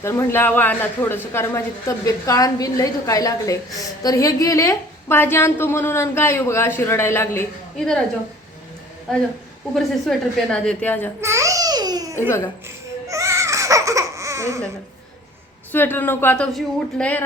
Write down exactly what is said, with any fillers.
तर म्हटलं आवा आणा थोडंसं, कारण माझी तब्येत कान बिन लई दुखायला लागले. तर हे गेले भाजी आणतो म्हणून, आणि गाय बघा अशी रडायला लागली. इधर आजा आजा, ऊपर से स्वेटर पहना देते, आजा. हे बघा स्वेटर नको, आता उठलंय.